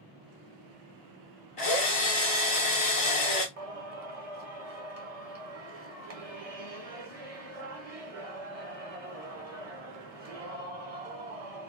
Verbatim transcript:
(no speech)